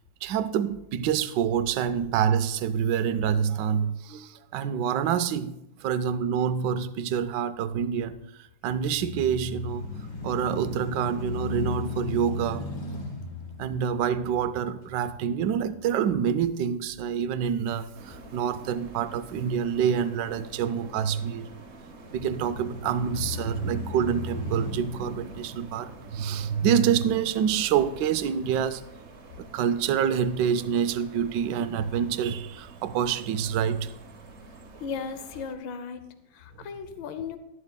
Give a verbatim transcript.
You have the biggest forts and palaces everywhere in Rajasthan. And Varanasi, for example, known for spiritual heart of India, and Rishikesh, you know, or uh, Uttarakhand, you know, renowned for yoga and uh, white water rafting. You know, like there are many things, uh, even in uh, northern part of India, Leh and Ladakh, Jammu, Kashmir. We can talk about Amritsar, like Golden Temple, Jim Corbett National Park. These destinations showcase India's cultural heritage, natural beauty, and adventure opportunities, right? Yes, you're right. And you know,